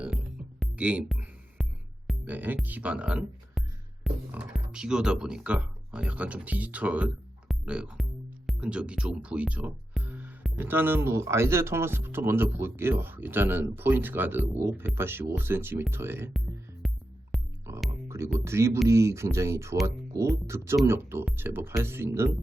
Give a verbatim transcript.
게임에 기반한 어, 피규어다 보니까 약간 좀 디지털의 흔적이 조금 보이죠. 일단은 뭐 아이디어 토마스부터 먼저 볼게요. 일단은 포인트 가드고 백팔십오 센티미터에 어, 그리고 드리블이 굉장히 좋았고 득점력도 제법 할 수 있는